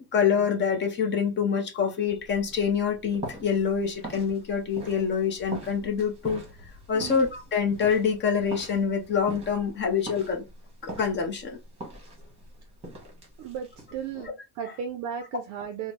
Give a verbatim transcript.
color that if you drink too much coffee, it can stain your teeth yellowish, it can make your teeth yellowish and contribute to also dental decoloration with long term habitual con- consumption. But still, cutting back is harder